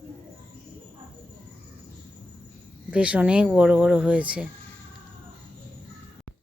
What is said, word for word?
বেশ অনেক বড় বড় হয়েছে।